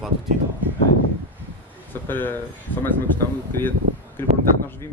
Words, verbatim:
lado do título. Só para só mais uma questão, eu queria, queria perguntar que nós vimos